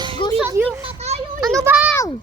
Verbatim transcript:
Gusto na tayo eh. Ano bang?